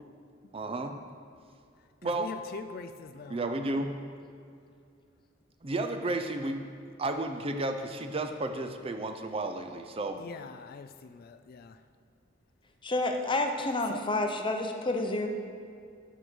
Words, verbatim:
Uh-huh. Well, we have two Graces, though. Yeah, we do. The other Gracie, we I wouldn't kick out because she does participate once in a while lately. So yeah, I've seen that. Yeah. Should I? I have ten out of five. Should I just put a zero?